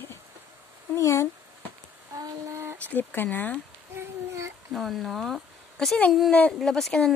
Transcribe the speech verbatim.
Ano yan? Sleep ka na? Nono. Kasi naglabas ka na